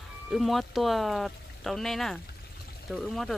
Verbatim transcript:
ư mót tua trâu này nè tụi ư mót